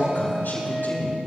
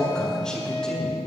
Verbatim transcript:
She continued.